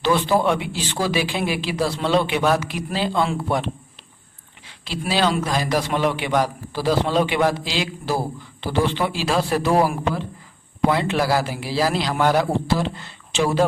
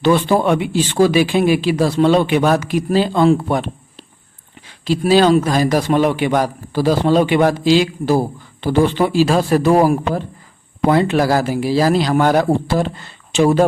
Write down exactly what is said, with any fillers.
दोस्तों अब इसको देखेंगे कि दशमलव के बाद कितने अंक पर कितने अंक हैं दशमलव के बाद। तो दशमलव के बाद एक दो, तो दोस्तों इधर से दो अंक पर पॉइंट लगा देंगे, यानी हमारा उत्तर चौदह